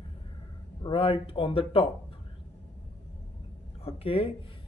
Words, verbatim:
right on the top. Okay,